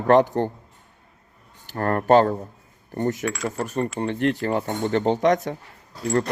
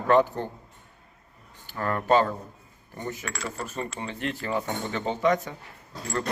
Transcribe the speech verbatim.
обратку палива. Тому що якщо форсунку надіти, вона там буде болтатися і ви